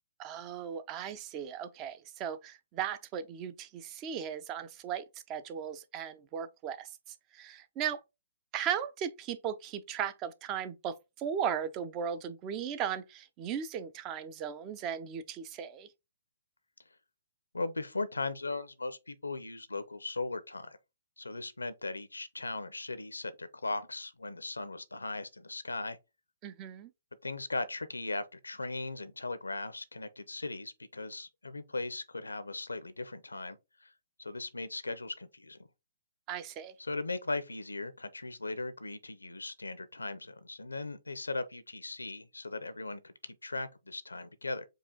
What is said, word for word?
Oh, I see. Okay. So that's what U T C is on flight schedules and work lists. Now, how did people keep track of time before the world agreed on using time zones and U T C? Well, before time zones, most people used local solar time. So this meant that each town or city set their clocks when the sun was the highest in the sky. Hmm. But things got tricky after trains and telegraphs connected cities because every place could have a slightly different time. So this made schedules confusing. I see. So to make life easier, countries later agreed to use standard time zones, and then they set up U T C so that everyone could keep track of this time together.